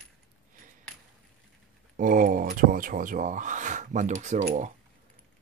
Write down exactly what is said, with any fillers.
오, 좋아, 좋아, 좋아. 만족스러워.